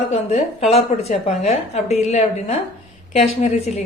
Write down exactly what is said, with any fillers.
வந்து கலர் பொடி சேர்ப்பாங்க. அப்படி இல்லை அப்படின்னா காஷ்மீரி சில்லி